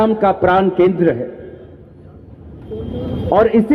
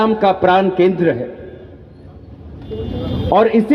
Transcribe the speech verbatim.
का प्राण केंद्र है और इसी